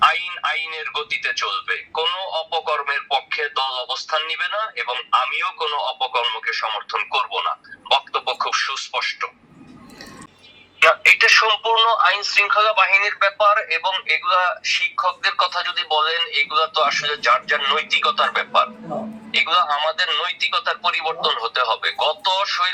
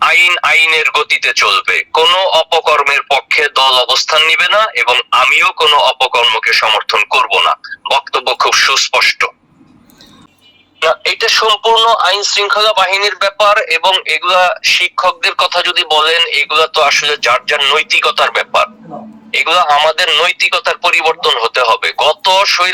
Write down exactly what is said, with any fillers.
আইন আইনের গতিতে চলবে, কোনো অপকর্মের পক্ষে দল অবস্থান নিবে না এবং আমিও কোনো অপকর্মকে সমর্থন করব না। বক্তব্য খুব সুস্পষ্ট। এটা সম্পূর্ণ আইন শৃঙ্খলা বাহিনীর ব্যাপার এবং এগুলা শিক্ষকদের কথা যদি বলেন, এগুলা তো আসলে যার যার নৈতিকতার ব্যাপার। এগুলা আমাদের নৈতিকতার পরিবর্তন হতে হবে। গত